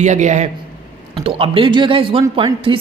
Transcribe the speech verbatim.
दिया गया है। तो अपडेट जो है गाइस वन पॉइंट थ्री